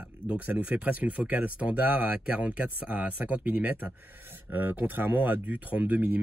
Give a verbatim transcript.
Donc ça nous fait presque une focale standard à quarante-quatre à cinquante millimètres, euh, contrairement à du trente-deux millimètres.